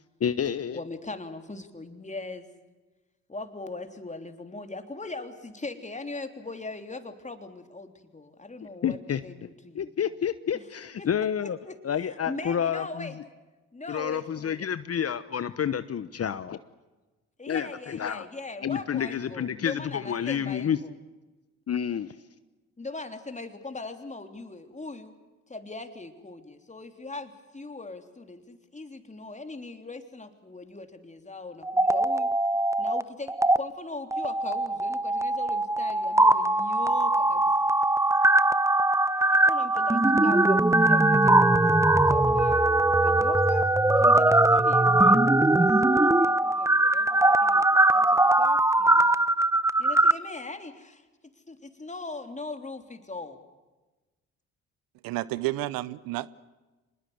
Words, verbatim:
wamekaa na wanafunzi for years, wapo watu wa level moja. Kuboja usicheke, yani wewe Kuboja, you have a problem with old people. I don't know what they do to you. no, no, no. Like, uh, Man, no, wait. No. Kuna wanafunzi wengine pia wanapenda tu chawa. Yeah, yeah, yeah, yeah. Nipendekeze pendekeze tu kwa mwalimu. Mm. Ndio maana nasema hivyo kwamba lazima ujue huyu tabia yake ikoje. So if you have fewer students, it's easy to know. Yani ni rahisi sana kujua tabia zao na kujua huyu. Na ukitaka kwa mfano ukiwa kauzu, yani ukatengeneza ule mstari ambao umenyoka kabisa. Hakuna mtu atakayekaa huko kufikiria inategemea na, na